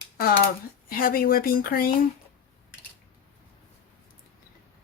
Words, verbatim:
of heavy whipping cream.